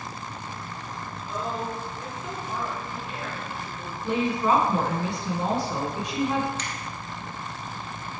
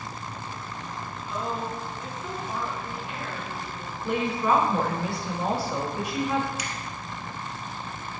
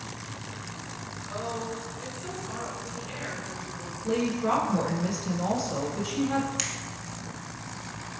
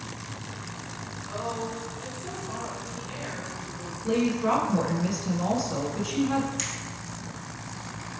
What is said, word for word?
Lady Throckmorton missed him also, but she had...